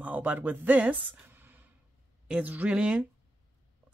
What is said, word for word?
But with this, it's really